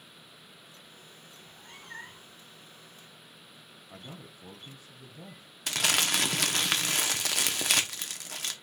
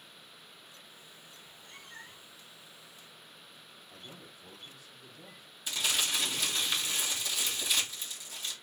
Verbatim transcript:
I got it, four pieces of that.